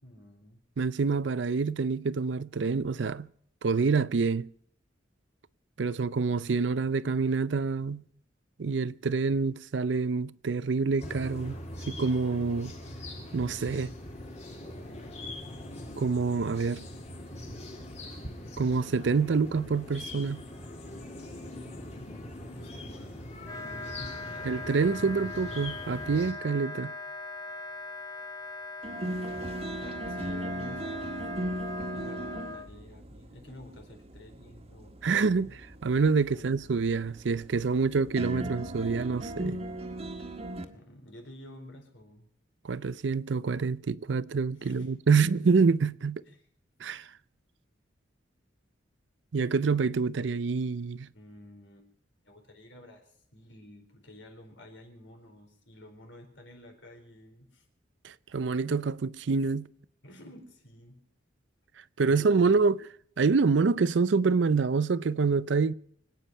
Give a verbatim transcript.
Mm. Más encima para ir tenéis que tomar tren, o sea, podéis ir a pie, pero son como cien horas de caminata y el tren sale terrible caro, así como, no sé, como, a ver, como setenta lucas por persona. El tren súper poco, a pie escaleta. Sí, igual me gustaría. Me gustaría. Es que me gusta hacer trekking, me gusta. A menos de que sea en subida, si es que son muchos kilómetros en subida, no sé. Mm, yo te llevo en brazo. Cuatrocientos cuarenta y cuatro kilómetros. ¿Y a qué otro país te gustaría ir? Mm, me gustaría ir a Brasil, porque allá, lo- allá hay monos y los monos están en la calle. Los monitos capuchinos. Sí. Pero esos monos, hay unos monos que son súper maldadosos que cuando estáis